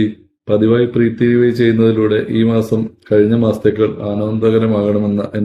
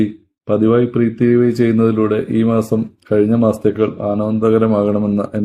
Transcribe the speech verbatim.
പതിവായി pre T V ചെയ്യുന്നതിലൂടെ ഈ മാസം കഴിഞ്ഞ മാസത്തേക്കാൾ ആനന്ദകരമാകണമെന്ന